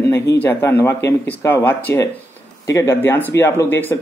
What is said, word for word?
नहीं जाता नवा के में किसका वाच्य है। ठीक है, गद्यांश भी आप लोग देख सकते